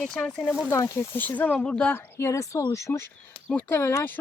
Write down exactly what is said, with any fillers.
Geçen sene buradan kesmişiz ama burada yarası oluşmuş. Muhtemelen şu